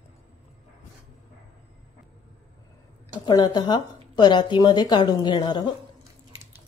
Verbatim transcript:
आपण आता हा परातीमध्ये काढून घेणार आहोत।